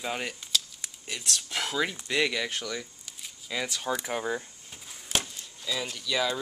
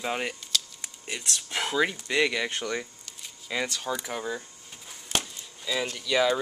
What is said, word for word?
about it. It's pretty big actually, and it's hardcover. And yeah, I